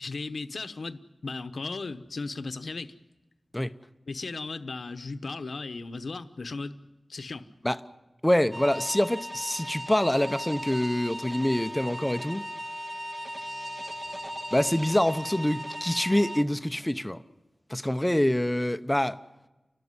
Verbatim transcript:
je l'ai aimé de ça, je serais en mode, bah encore heureux, sinon on ne serait pas sorti avec. Oui. Mais si elle est en mode, bah je lui parle là et on va se voir, bah, je suis en mode, c'est chiant. Bah ouais, voilà, si en fait, si tu parles à la personne que, entre guillemets, t'aimes encore et tout, bah c'est bizarre en fonction de qui tu es et de ce que tu fais, tu vois. Parce qu'en vrai, euh, bah,